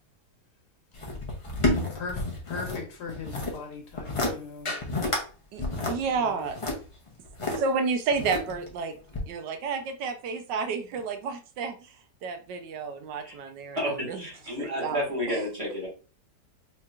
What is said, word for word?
Perfect, perfect for his body type, you know. Yeah. So when you say that, Bert, like, you're like, ah, get that face out of here. Like, watch that that video and watch him on there. Oh, really I'm, I'm definitely going to check it out.